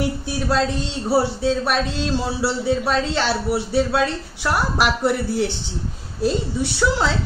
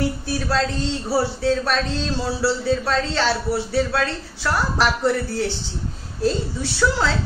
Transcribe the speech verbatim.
মিত্তির বাড়ি, ঘোষদের বাড়ি, মণ্ডলদের বাড়ি আর বোসদের বাড়ি সব ভাগ করে দিয়ে এসছি। এই দুঃসময়